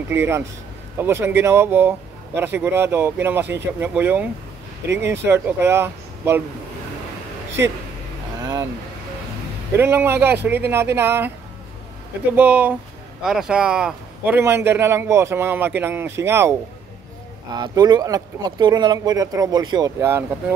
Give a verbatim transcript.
clearance. Tapos ang ginawa po, para sigurado, pinamasin shop niya po yung ring insert o kaya valve seat. Ayan. Ganun lang mga guys, ulitin natin ha. Ito po, para sa o reminder na lang po sa mga makinang singaw. Uh, tulo, magturo na lang po sa troubleshoot. Yan,